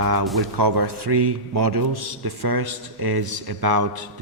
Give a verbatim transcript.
Uh, we'll cover three modules. The first is about